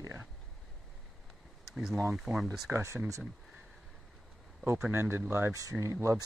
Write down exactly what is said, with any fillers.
yeah, these long-form discussions and open-ended live stream, love